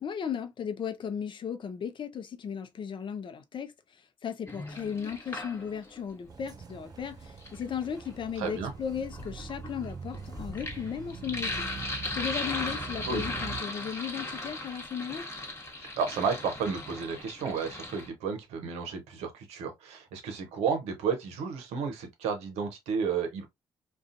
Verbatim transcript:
Oui, il y en a. Tu as des poètes comme Michaud, comme Beckett aussi, qui mélangent plusieurs langues dans leurs textes. Ça, c'est pour créer une impression d'ouverture ou de perte de repères. Et c'est un jeu qui permet Très bien. d'explorer ce que chaque langue apporte en rythme, même en sonorité. Je t'ai déjà demandé si la Oui. poésie t'a interrogé l'identité à travers ces mélanges? Alors ça m'arrive parfois de me poser la question, ouais, surtout avec des poèmes qui peuvent mélanger plusieurs cultures. Est-ce que c'est courant que des poètes ils jouent justement avec cette carte d'identité euh, hybride?